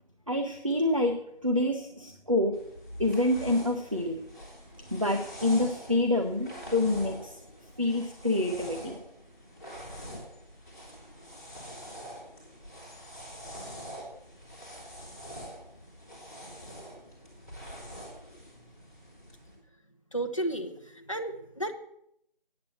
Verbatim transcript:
I feel like today's scope isn't in a field, but in the freedom to mix fields creativity. Totally. And that